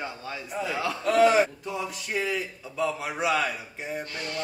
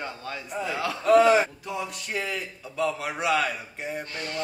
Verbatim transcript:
Got lights now. Right, uh, we'll talk shit about my ride, okay?